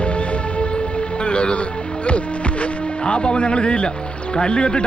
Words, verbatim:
ആ പാപം ഞങ്ങൾ ചെയ്യില്ല. കല്ല് കെട്ടിട്ട്